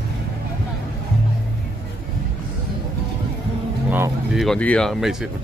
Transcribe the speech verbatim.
waaw, hindi ko, hindi, uh, may